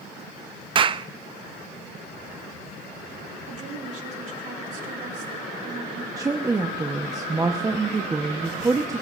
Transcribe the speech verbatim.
Shortly afterwards, Martha and Gregory reported to